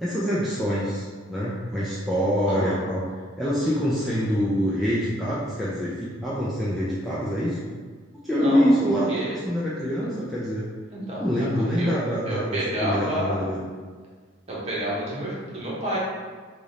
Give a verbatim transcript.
Essas edições, né, com a história e Aham. tal, elas ficam sendo reeditadas, quer dizer, ficavam sendo reeditadas, é isso? Porque eu li Não, isso lá atrás porque quando era criança, quer dizer, eu não então, é lembro porque nem eu da da eu da dessa primeira pegava temporada. eu pegava do meu do meu pai.